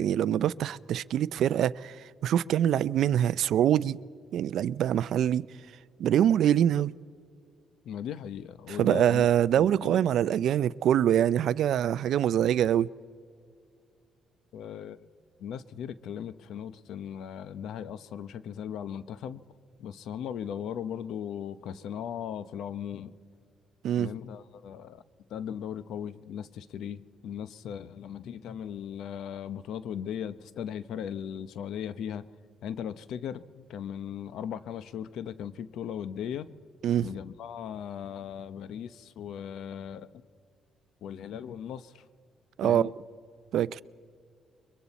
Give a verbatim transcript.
يعني لما بفتح تشكيلة فرقة بشوف كام لعيب منها سعودي، يعني لعيب بقى محلي، بلاقيهم قليلين أوي. ما دي حقيقة فبقى وال... دوري قائم على الأجانب كله، يعني حاجة حاجة مزعجة أوي. الناس كتير اتكلمت في نقطة إن ده هيأثر بشكل سلبي على المنتخب، بس هما بيدوروا برضو كصناعة في العموم. إن أنت امم تقدم دوري قوي الناس تشتريه، الناس لما تيجي تعمل بطولات ودية تستدعي الفرق السعودية فيها. يعني أنت لو تفتكر كان من أربع خمس شهور كده كان في بطولة ودية امم مجمعة باريس و... والهلال والنصر. اه، فاهم؟ فاكر.